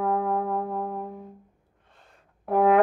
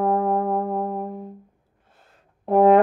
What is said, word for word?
(no speech)